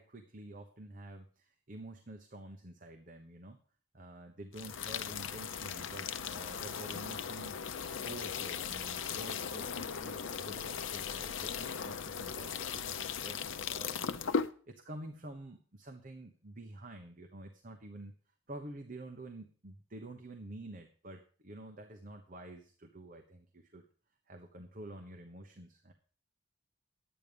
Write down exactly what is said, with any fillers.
quickly often have emotional storms inside them, you know. Uh, they don't hurt intentionally, but, uh, but their emotions overflow. I mean, those, those people would say that they feel consequences because it's coming from something behind, you know. It's not even, probably they don't even they don't even mean it, but you know that is not wise to do. I think you should have a control on your emotions.